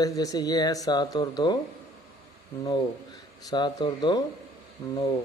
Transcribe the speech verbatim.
जैसे ये है सात और दो नौ, सात और दो नौ।